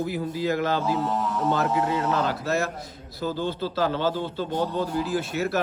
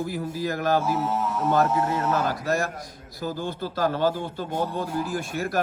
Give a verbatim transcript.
ਵੀ ਹੁੰਦੀ ਹੈ ਅਗਲਾ ਆਪਦੀ ਮਾਰਕੀਟ ਰੇਟ ਨਾਲ ਰੱਖਦਾ ਆ। ਸੋ ਦੋਸਤੋ ਧੰਨਵਾਦ ਦੋਸਤੋ, ਬਹੁਤ ਬਹੁਤ ਵੀਡੀਓ ਸ਼ੇਅਰ ਕਰ